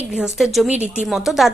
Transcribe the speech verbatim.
গৃহস্থের জমি রীতিমতো দাদা